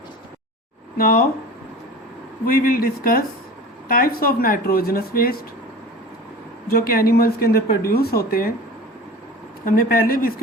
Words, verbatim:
Now we will discuss types of nitrogenous waste जो कि animals के अंदर प्रोड्यूस होते हैं. हमने पहले भी इसके